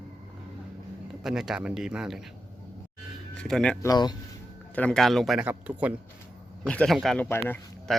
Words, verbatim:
บรรยากาศมันดีมากเลยนะคือตอนนี้เราจะทำการลงไปนะครับทุกคนเราจะทำการลงไปนะแต่